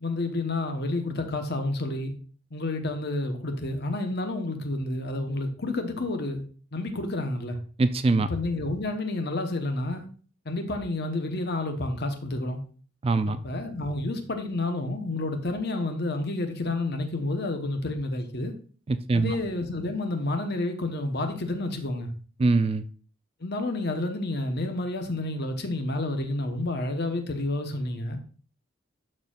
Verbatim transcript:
வந்து எப்படின்னா, வெளிய குடுத்தா காசு ஆகும்ன்னு சொல்லி, உங்ககிட்ட வந்து குடுத்து, ஆனா இருந்தாலும் உங்களுக்கு வந்து அத உங்களுக்கு குடுக்கறதுக்கு ஒரு நம்பி குடுக்குறாங்கல்ல. நிச்சயமா. இப்ப நீங்க உண்மையாலுமே நீங்க நல்லா செய்யலன்னா, கண்டிப்பா நீங்க வந்து வெளிய தான் ஆள் வைப்பாங்க, காசு குடுத்து கூட. ஆமா. அப்ப அவங்க யூஸ் பண்ணிக்கனாலும், உங்களோட திறமைய அவங்க வந்து அங்கீகரிக்கிறாங்கன்னு நெனைக்கும்போது, அது கொஞ்சம் பெருமை தான் அளிக்குது. அதே நிச்சயமா. சில டைம் அந்த மனநிறைவை கொஞ்சம் பாதிக்குதுன்னு வச்சுக்கோங்க. ம். இருந்தாலும் நீங்க அதுலருந்து நீங்க நேர்மறையா சிந்தனைகள வச்சு நீங்க மேல வரீங்கன்னு, ரொம்ப அழகாவே தெளிவாவே சொன்னீங்க.